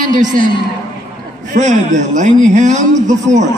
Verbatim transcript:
Anderson. Fred Langham the fourth.